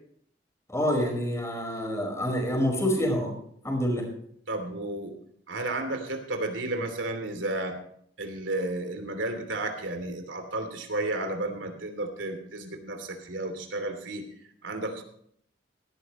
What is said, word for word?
اه يعني آه، انا يعني مبسوط فيها، اه الحمد لله. طب وهل عندك خطة بديلة مثلا إذا ال- المجال بتاعك يعني اتعطلت شوية على بال ما تقدر ت- تثبت نفسك فيه أو تشتغل فيه؟ عندك